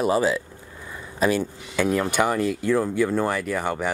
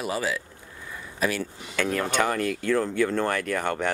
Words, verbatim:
I love it. I mean, and you know, I'm telling you, you don't, you have no idea how bad